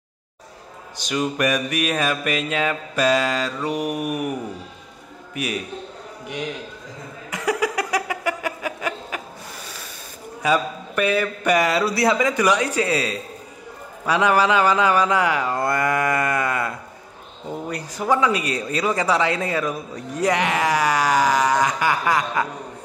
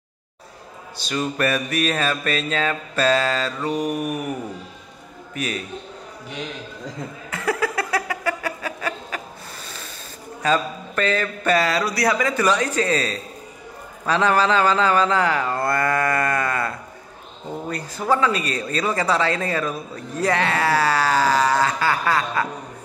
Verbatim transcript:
Subandi H P-nya baru. Piye? Nggih. H P baru di H P-ne deloki sik. Mana mana mana mana. Wah. Wih, seneng iki. Irul ketok raine karo. Iya.